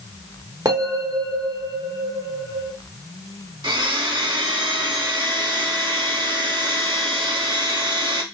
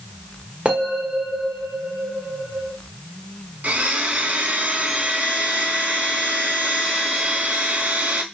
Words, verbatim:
(no speech)